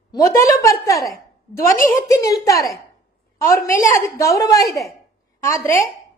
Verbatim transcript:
ಮೊದಲು ಬರ್ತಾರೆ, ಧ್ವನಿ ಎತ್ತಿ ನಿಲ್ತಾರೆ, ಅವ್ರ ಮೇಲೆ ಅದಕ್ಕೆ ಗೌರವ ಇದೆ. ಆದ್ರೆ